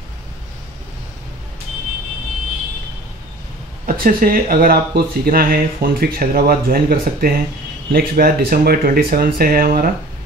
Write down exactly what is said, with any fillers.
अच्छे से अगर आपको सीखना है, फ़ोन फिक्स हैदराबाद ज्वाइन कर सकते हैं। नेक्स्ट बैच दिसंबर सत्ताईस से है हमारा।